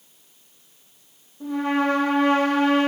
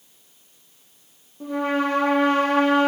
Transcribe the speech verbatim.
(no speech)